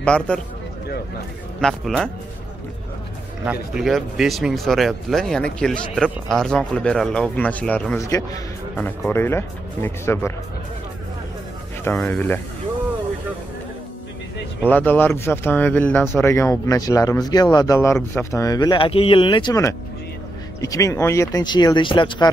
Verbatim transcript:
Barter? Yo'q, naqd pul, ha? Naqd pulga besh ming so'rayaptilar. Yana kelishtirib arzon qilib beradilar obunachilarimizga. Mana ko'ringlar, Nexia bir avtomobili. Lada Largus avtomobilidan so'ragan obunachilarimizga Lada Largus avtomobili. Aka, yili nechi buni? ikki ming o'n yettinchi yilda ishlab chiqarilgan